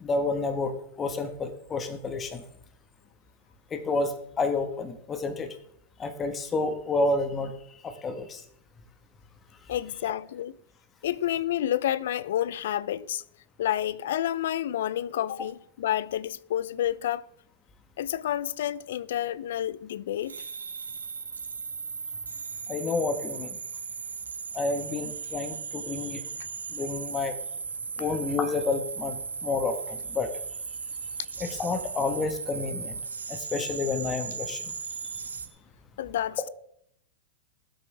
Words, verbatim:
The one about ocean, pol- ocean pollution. It was eye opening, wasn't it? I felt so overwhelmed afterwards. Exactly. It made me look at my own habits. Like, I love my morning coffee, but the disposable cup, it's a constant internal debate. I know what you mean. I have been trying to bring it, bring my own reusable mug more often, but it's not always convenient, especially when I am rushing. That's